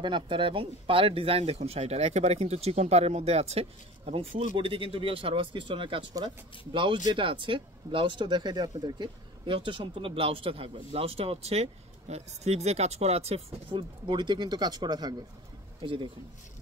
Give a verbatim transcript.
আপনারা এবং পাড়ের ডিজাইন দেখুন শাড়িটার একেবারে কিন্তু চিকন পাড়ের মধ্যে আছে এবং ফুল বডিতে কিন্তু রিয়েল সারওয়াস্কি স্টোনের কাজ করা। ব্লাউজ যেটা আছে ব্লাউজটাও দেখাই দিই আপনাদেরকে, এই হচ্ছে সম্পূর্ণ ব্লাউজটা থাকবে। ব্লাউজটা হচ্ছে স্লিভসে কাজ করা আছে, ফুল বডিতেও কিন্তু কাজ করা থাকবে। এই যে দেখুন